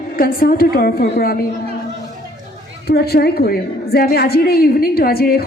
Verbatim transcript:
কনসাৰ্টৰ তৰফৰ পৰা আমি পুৰা ট্ৰাই কৰিম যে আমি আজিৰ এই ইভিনিংটো আজিৰ